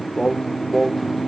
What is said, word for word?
Bom, bom.